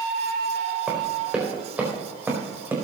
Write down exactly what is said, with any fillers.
(no speech)